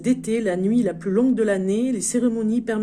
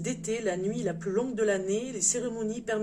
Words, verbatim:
d'été, la nuit la plus longue de l'année, les cérémonies permettent